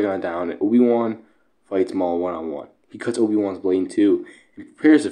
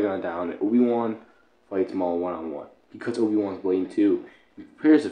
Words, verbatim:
Down, Obi-Wan fights Maul one-on-one. He cuts Obi-Wan's blade in two and prepares to